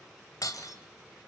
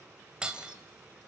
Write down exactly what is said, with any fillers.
(no speech)